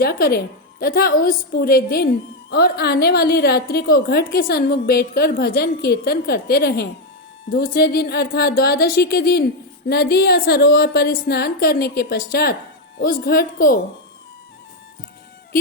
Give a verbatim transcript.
पूजा करें तथा उस पूरे दिन और आने वाली रात्रि को घट के सन्मुख बैठकर भजन कीर्तन करते रहें। दूसरे दिन अर्थात द्वादशी के दिन नदी या सरोवर पर स्नान करने के पश्चात उस घट को